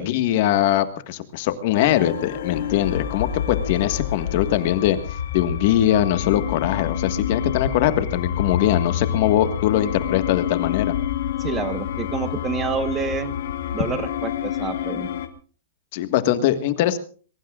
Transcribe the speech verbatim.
guía, porque supuesto un héroe, ¿me entiendes? Como que pues tiene ese control también de, de un guía, no solo coraje, o sea, sí tiene que tener coraje, pero también como guía, no sé cómo vos, tú lo interpretas de tal manera. Sí, la verdad, que como que tenía doble, doble respuesta esa pregunta. Sí, bastante interesante.